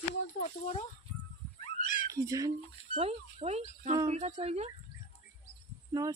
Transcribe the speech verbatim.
কি বলতো অত বড় কি জানি ওই ওই নারকেল গাছ ওই যে